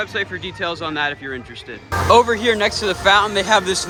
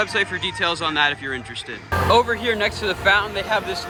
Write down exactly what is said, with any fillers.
Website for details on that if you're interested. Over here next to the fountain, they have this